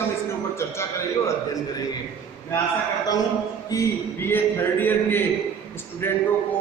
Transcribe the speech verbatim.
हम इसके ऊपर चर्चा करेंगे और अध्ययन करेंगे। मैं आशा करता हूँ कि बीए थर्ड ईयर के स्टूडेंटों को